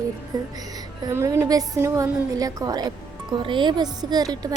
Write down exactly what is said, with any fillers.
നമ്മൾ പിന്നെ ബസ്സിന് പോകുന്നില്ല, കുറേ കുറേ ബസ് കയറിയിട്ട്